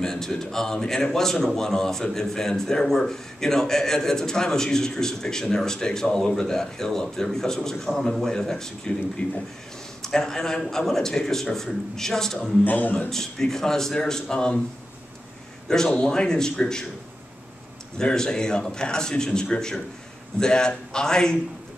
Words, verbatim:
Um, and it wasn't a one-off event. There were, you know, at, at the time of Jesus' crucifixion, there were stakes all over that hill up there because it was a common way of executing people. And, and I, I want to take us there for just a moment because there's, um, there's a line in Scripture, there's a, a passage in Scripture that I